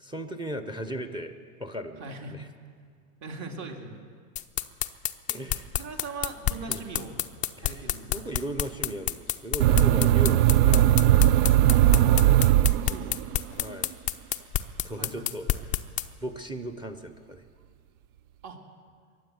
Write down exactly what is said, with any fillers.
その時になって初めて分かるんですね。はい、そうですよね。田中さんはどんな趣味をされてるんですか？僕いろんな趣味あるんですけど、例えば料理とか、はい、そのちょっとボクシング観戦とかで。あ、